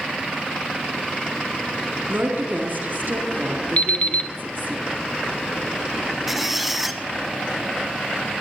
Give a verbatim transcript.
Lord the guest is still without the